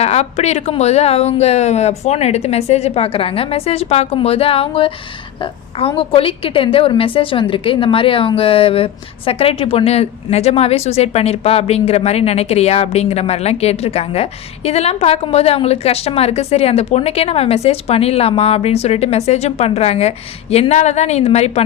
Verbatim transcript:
அப்படி இருக்கும்போது அவங்க ஃபோன் எடுத்து மெசேஜ் பார்க்குறாங்க. மெசேஜ் பார்க்கும்போது அவங்க அவங்க கொலிக்கிட்டேருந்தே ஒரு மெசேஜ் வந்திருக்கு. இந்த மாதிரி அவங்க செக்ரட்டரி பொண்ணு நிஜமாகவே சூசைட் பண்ணியிருப்பா அப்படிங்கிற மாதிரி நினைக்கிறியா அப்படிங்கிற மாதிரிலாம் கேட்டிருக்காங்க. இதெல்லாம் பார்க்கும்போது அவங்களுக்கு கஷ்டமாக இருக்குது. சரி அந்த பொண்ணுக்கே நம்ம மெசேஜ் பண்ணிடலாமா அப்படின்னு சொல்லிட்டு மெசேஜும் பண்ணுறாங்க. என்னால் தான் நீ இந்த மாதிரி பண்ண